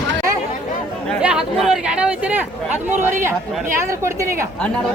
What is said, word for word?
ಹದಿಮೂರುವರೆಗೆ ಎಡ ಹೋಯ್ತೀನಿ ಹದಿಮೂರುವರೆಗೆ ನೀ ಆದ್ರೆ ಕೊಡ್ತೀನಿ ಈಗ